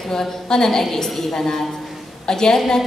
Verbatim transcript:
hanem egész éven át. A gyermek